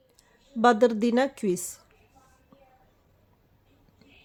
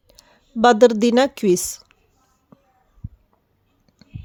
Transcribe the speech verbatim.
ബദർ ദിന ക്വിസ്.